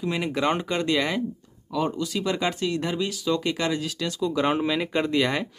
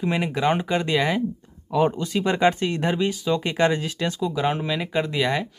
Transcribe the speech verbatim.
कि मैंने ग्राउंड कर दिया है और उसी प्रकार से इधर भी सौ के का रेजिस्टेंस को ग्राउंड मैंने कर दिया है।